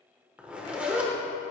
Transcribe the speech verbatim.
(no speech)